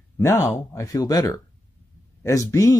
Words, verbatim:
Now I feel better. As being